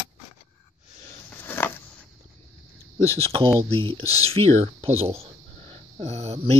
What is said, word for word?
This is called the Sphere puzzle, uh, made